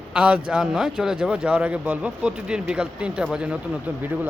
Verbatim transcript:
আজ আর নয়, চলে যাব। যাওয়ার আগে বলবো প্রতিদিন বিকাল তিনটা বাজে নতুন নতুন ভিডিওগুলো